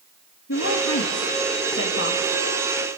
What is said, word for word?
"Your highness," said Fox,